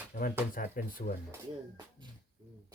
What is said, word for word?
แล้วมันเป็นสัดเป็นส่วน